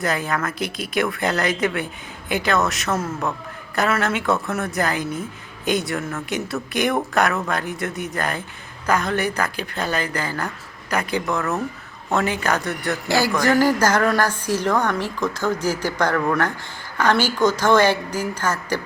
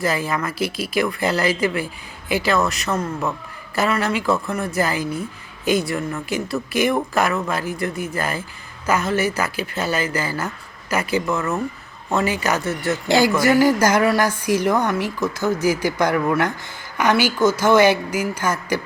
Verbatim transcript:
যাই, আমাকে কি কেউ ফেলাই দেবে? এটা অসম্ভব, কারণ আমি কখনো যাইনি এই জন্য। কিন্তু কেউ কারো বাড়ি যদি যায় তাহলে তাকে ফেলাই দেয় না, তাকে বরং অনেক আদর যত্ন করে। একজনের ধারণা ছিল আমি কোথাও যেতে পারবো না, আমি কোথাও একদিন থাকতে